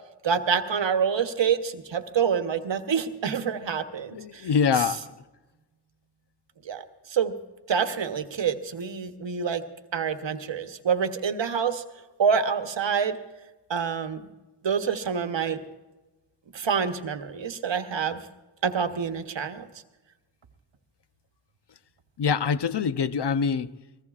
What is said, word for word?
got back on our roller skates, and kept going like nothing ever happened. Yeah. Yeah. So definitely kids. We we like our adventures, whether it's in the house or outside. Um, those are some of my fond memories that I have about being a child. Yeah, I totally get you. I mean,